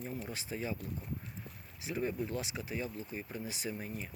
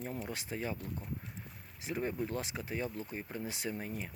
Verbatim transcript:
В ньому росте яблуко. Зірви, будь ласка, те яблуко і принеси мені.